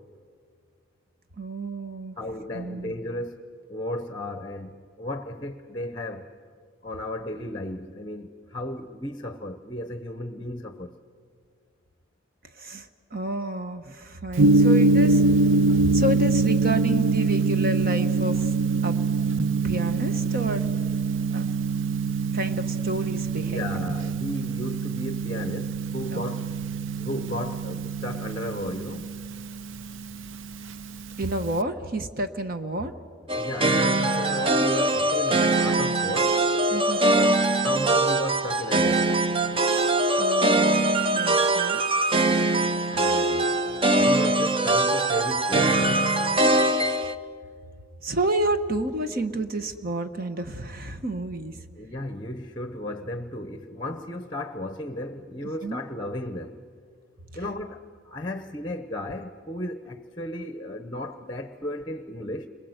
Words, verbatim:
Oh, How that dangerous wars are and what effect they have on our daily lives. I mean, how we suffer, we as a human being suffers. oh, fine. So it is. So it is regarding the regular life of a pianist, or a kind of stories behind it. Yeah, he used to be a pianist who got Okay. who got uh, stuck under a wall, you know. In a war, he's stuck in a war. Yeah, he was stuck in a wall. He was actually not a part of war. Mm-hmm. Somehow he was stuck in a wall, Oh, okay, okay. and he was just trying to save his life. So you're too much into this war kind of movies. Yeah, you should watch them too. If once you start watching them, you will start loving them. You know what? I have seen a guy who is actually uh, not that fluent in English,